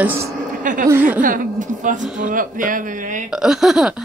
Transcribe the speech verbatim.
Bus blew up the other day.